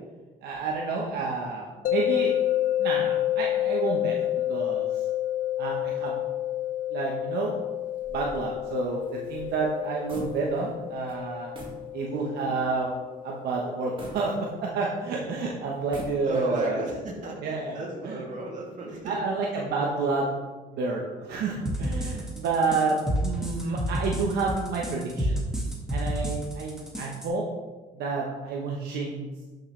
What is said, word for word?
Uh, I don't know. Uh, maybe nah, nah. I I won't bet because uh, I have like you know bad luck. So the team that I will bet on, uh, it will have a bad World Cup. I'm like Oh my god. the yeah, That's funny, bro. That's I, funny. I'm like a bad luck bird. But mm, I do have my predictions, and I I I hope that I won't jinx